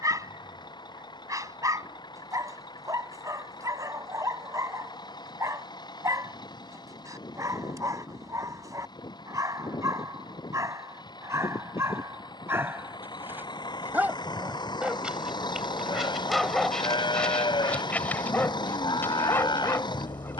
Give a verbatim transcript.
(no speech)